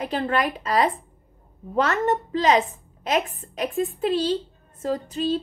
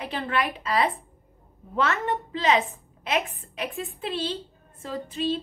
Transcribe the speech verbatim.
I can write as one plus x, x is three, so three